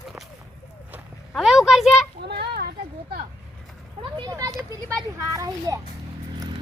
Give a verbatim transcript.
હવે એવું કરશે ઓમાં આટા ગોતો પણ પેલી બાજુ પેલી બાજુ હારા હી લે